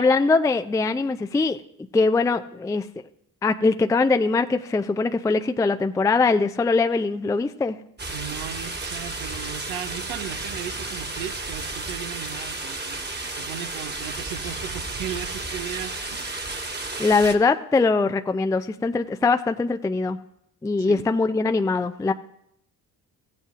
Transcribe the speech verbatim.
Hablando de, de animes, sí, que bueno, este, el que acaban de animar, que se supone que fue el éxito de la temporada, el de Solo Leveling, ¿lo viste? No, no, no, pero, o sea, has visto animación, he visto como clips, pero escuché bien animado, se pone con el presupuesto posible, así que veas. La verdad te lo recomiendo, sí está, entre- está bastante entretenido y, y está Sí. muy bien animado. La